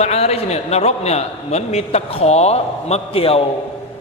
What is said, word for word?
อาริชเนี่ยนรกเนี่ยเหมือนมีตะขอมาเกี่ยว